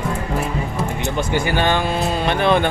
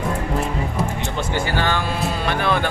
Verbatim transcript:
Naglabas kasi ng ano,